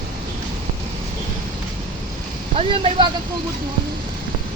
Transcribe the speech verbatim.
Ano yung may wagang kumot mo?